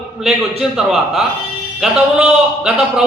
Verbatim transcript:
లేక వచ్చిన తర్వాత గతంలో గత